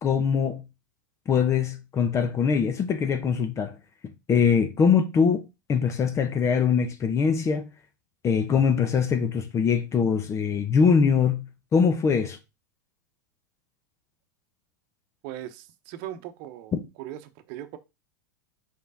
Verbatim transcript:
cómo puedes contar con ella. Eso te quería consultar. Eh, ¿cómo tú empezaste a crear una experiencia? Eh, ¿cómo empezaste con tus proyectos eh, junior? ¿Cómo fue eso? Pues sí fue un poco curioso porque yo